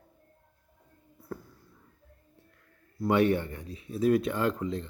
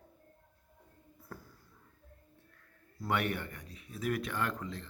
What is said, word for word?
ਮਾਈ ਆ ਗਿਆ ਜੀ, ਇਹਦੇ ਵਿੱਚ ਆਹ ਖੁੱਲ੍ਹੇਗਾ।